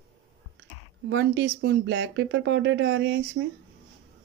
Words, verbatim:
One teaspoon black pepper powder डाल रहे हैं इसमें।